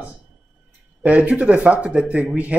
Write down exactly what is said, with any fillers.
uh, due to the fact that uh, we have